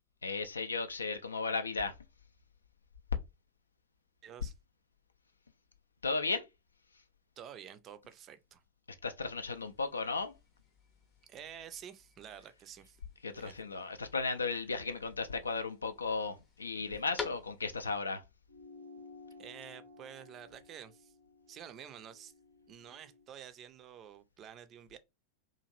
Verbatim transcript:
Ese Joxer, ¿cómo va la vida? Dios, ¿Todo bien? todo bien, todo perfecto. Estás trasnochando un poco, ¿no? Eh, sí, la verdad que sí. ¿Qué estás Dime. haciendo? ¿Estás planeando el viaje que me contaste a Ecuador un poco y demás? ¿O con qué estás ahora? Eh, pues la verdad que sigo lo mismo, no, es- no estoy haciendo planes de un viaje,